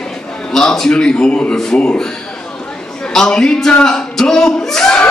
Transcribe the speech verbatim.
Laat jullie horen voor Anita Dood!